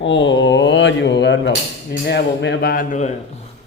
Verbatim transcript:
โอ้อยู่กันแบบมีแม่บอกแม่บ้านด้วย